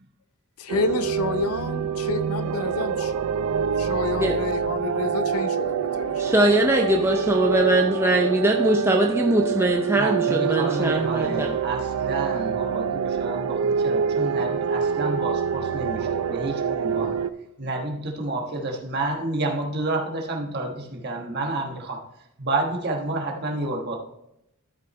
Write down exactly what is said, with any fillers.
ترن شایان چه من به نظرم شایان ریحان رضا چین شدن. شایان اگه با شما به من رأی میداد مجتبی دیگه مطمئن‌تر میشد من شهروندم. اصلا با خاطر شایان باخت. چرا؟ چون نوید اصلا بازپرس نمیشد به هیچ عنوان. نوید دو تا مافیا داشت. من میگم ما دو تا داشتم تارگتش میکردم. من امیر خان باید یکی از ما حتما یه بار